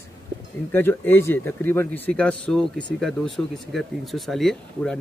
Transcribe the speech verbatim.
इनका जो एज है तकरीबन किसी का सौ, किसी का दो सौ, किसी का तीन सौ साल ये पुरानी